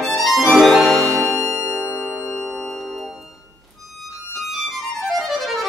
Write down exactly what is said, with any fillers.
(no speech)